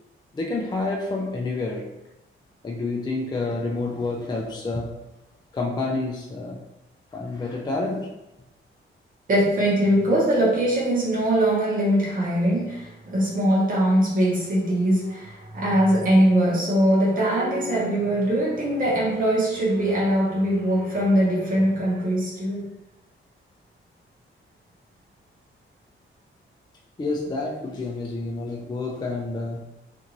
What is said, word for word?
They can hire from anywhere. Like, do you think uh, remote work helps uh, companies uh, find better talent? Definitely, because the location is no longer limit hiring. Uh, small towns, big cities, as anywhere. So the talent is everywhere. Do you think the employees should be allowed to be work from the different countries too? Yes, that would be amazing. You know, like work and uh,